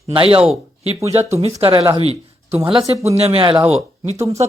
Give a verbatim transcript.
नाही अहो, ही पूजा तुम्हीच करायला हवी, तुम्हालाच हे पुण्य मिळायला हवं, मी तुमचं